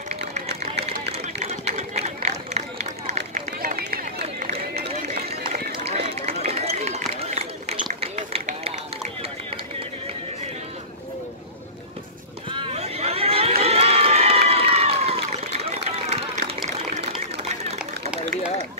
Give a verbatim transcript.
बढ़िया।